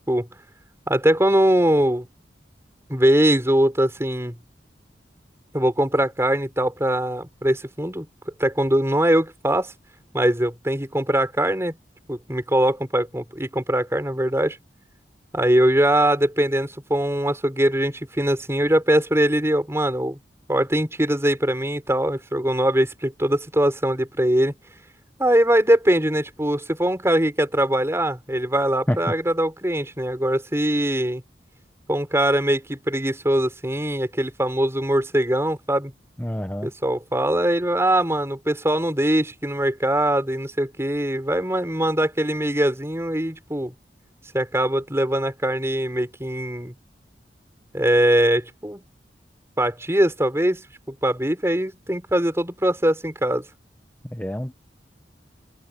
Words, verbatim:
Tipo, até quando vez ou outra assim, eu vou comprar carne e tal para para esse fundo, até quando não é eu que faço, mas eu tenho que comprar a carne, né? Tipo, me colocam para ir comprar a carne, na verdade. Aí eu já, dependendo se for um açougueiro gente fina assim, eu já peço pra ele, ele, ó, mano, cortem tiras aí pra mim e tal, estrogonofe, eu explico toda a situação ali pra ele. Aí vai, depende, né? Tipo, se for um cara que quer trabalhar, ele vai lá pra agradar o cliente, né? Agora, se for um cara meio que preguiçoso assim, aquele famoso morcegão, sabe? O Aham. pessoal fala, ele, ah, mano, o pessoal não deixa aqui no mercado e não sei o quê. Vai ma- mandar aquele miguezinho e, tipo, você acaba levando a carne meio que em, é, tipo, fatias, talvez, tipo, pra bife, aí tem que fazer todo o processo em casa. É um